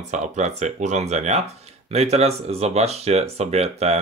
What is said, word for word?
o pracę urządzenia. No i teraz zobaczcie sobie ten